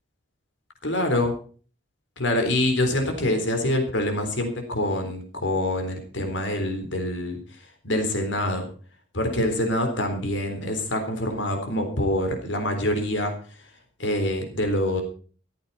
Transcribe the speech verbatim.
Claro. Claro, y yo siento que ese ha sido el problema siempre con, con el tema del, del, del Senado, porque el Senado también está conformado como por la mayoría eh, de los